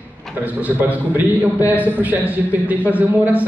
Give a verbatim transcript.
Talvez para você pode descobrir, eu peço para o chat G P T fazer uma oração.